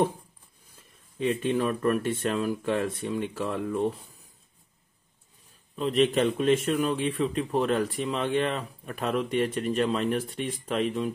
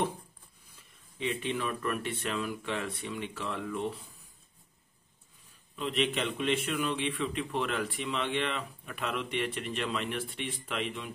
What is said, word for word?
Eighteen और twenty seven का LCM निकाल लो। तो ये कैलकुलेशन होगी, फिफ्टी फोर एलसीएम आ गया, अठारह तिया चरिंजा माइनस थ्री, सताई दून